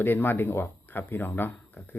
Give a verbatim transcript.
เด่นมาดึงออกครับพี่น้องเนาะก็คือ